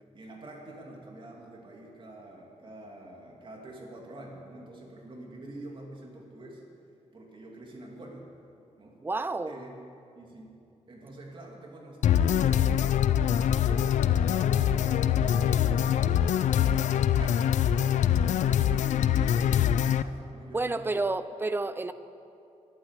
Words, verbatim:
Y en la práctica nos cambiábamos de país cada, cada, cada tres o cuatro años, ¿no? Entonces, por ejemplo, mi primer idioma es el portugués, porque yo crecí en Angola, ¿no? ¡Wow! Eh, y sí. Entonces, claro, tengo Bueno, pero, pero en